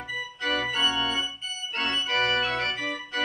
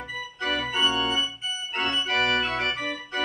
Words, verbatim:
(no speech)